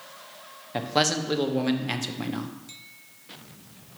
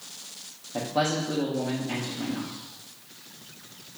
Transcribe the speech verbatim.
That pleasant little woman answered my knock.